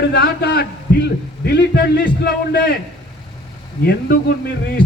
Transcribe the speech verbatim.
దాకా deleted list లో ఉండే ఎందుకు మీరు